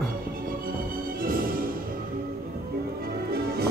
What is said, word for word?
(no speech)